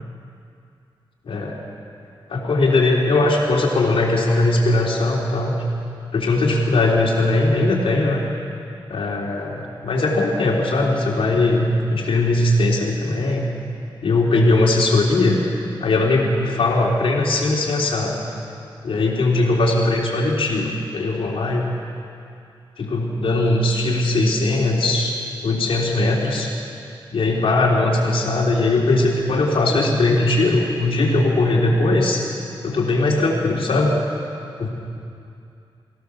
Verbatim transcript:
É, a corrida ali, eu acho que você falou, né, questão da respiração e tal. Eu tinha muita dificuldade nisso também, ainda tenho, né? É, mas é com o tempo, sabe? Você vai adquirindo resistência ali também. Eu peguei uma assessoria, aí ela me fala, ó, treina assim, assim, assado. E aí tem um dia que eu faço um treino só de tiro. E aí eu vou lá e fico dando uns tiros de seiscentos, oitocentos metros. E aí paro, dá uma descansada. E aí eu percebo que quando eu faço esse treino de tiro, o dia que eu vou correr depois, eu tô bem mais tranquilo, sabe?